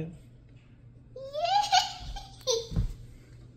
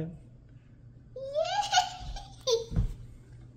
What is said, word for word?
Yeah.